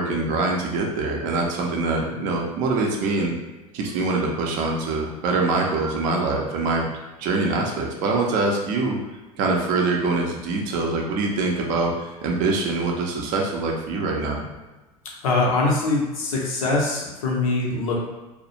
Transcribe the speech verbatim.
and grind to get there. And that's something that, you know, motivates me and keeps me wanting to push on to better my goals in my life and my journey and aspects. But I want to ask you, kind of further going into details, like what do you think about ambition? What does success look like for you right now? Uh, honestly, success for me look